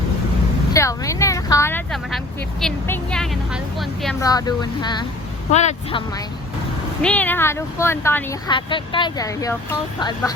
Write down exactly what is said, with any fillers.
เดี๋ยวไม่แน่นะคะเราจะมาทำคลิปกินปิ้งย่างกันนะคะทุกคนเตรียมรอดูนะคะว่าเราจะทำไหมนี่นะคะทุกคนตอนนี้ค่ะใกล้ๆจะเที่ยวเข้าซอยบ้าน